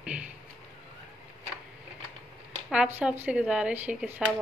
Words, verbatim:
आप सबसे गुजारिश है कि सब